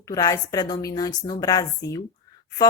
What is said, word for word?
culturais predominantes no Brasil,